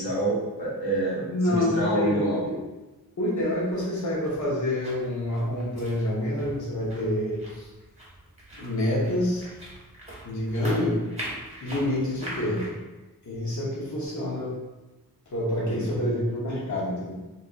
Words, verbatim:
é, Não, semestral ou tem. anual? O ideal é que você saiba fazer uma- um planejamento, onde você vai ter metas de ganho e limites de perda. Isso é o que funciona para quem sobrevive no mercado, entendeu?